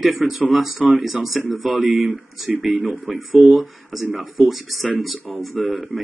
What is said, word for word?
The difference from last time is I'm setting the volume to be zero point four, as in about forty percent of the